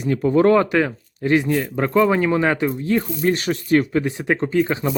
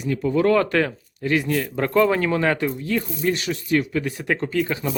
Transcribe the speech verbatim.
Різні повороти, різні браковані монети. Їх в більшості в п'ятдесяти копійках набагато.